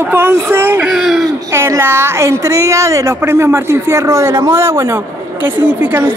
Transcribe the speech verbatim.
Ponce en la entrega de los premios Martín Fierro de la moda. Bueno, ¿qué significan